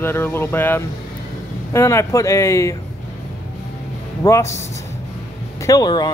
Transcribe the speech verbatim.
that are a little bad. And then I put a rust killer on